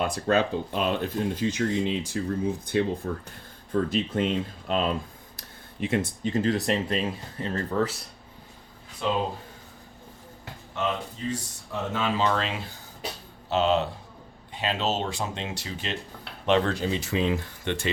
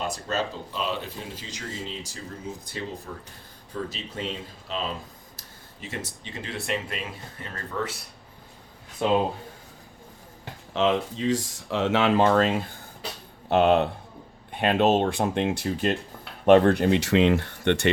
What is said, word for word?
plastic wrap, but uh, if in the future you need to remove the table for for a deep clean, um, you can you can do the same thing in reverse. So uh, use a non-marring uh, handle or something to get leverage in between the table